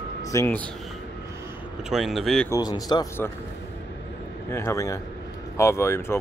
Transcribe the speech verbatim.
things between the vehicles and stuff. So yeah, having a high volume twelve